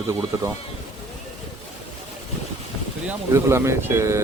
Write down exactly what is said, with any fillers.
கொடுத்துட்டோம். இது ஃபுல்லாமே